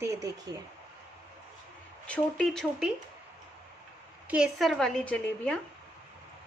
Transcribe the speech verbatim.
ये देखिए छोटी छोटी केसर वाली जलेबियाँ